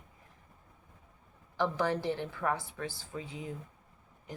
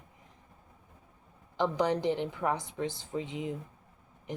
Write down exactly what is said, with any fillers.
abundant and prosperous for you.